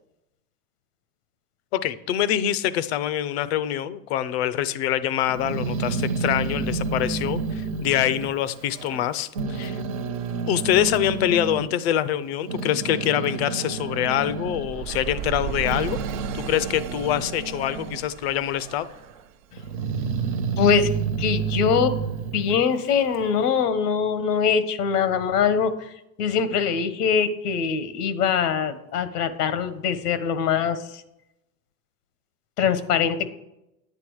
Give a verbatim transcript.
Ok, tú me dijiste que estaban en una reunión cuando él recibió la llamada, lo notaste extraño, él desapareció, de ahí no lo has visto más. ¿Ustedes habían peleado antes de la reunión? ¿Tú crees que él quiera vengarse sobre algo o se haya enterado de algo? ¿Tú crees que tú has hecho algo quizás que lo haya molestado? Pues que yo piense, no, no, no he hecho nada malo. Yo siempre le dije que iba a tratar de ser lo más transparente